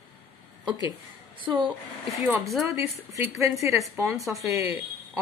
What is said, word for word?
Okay, so if you observe this frequency response of a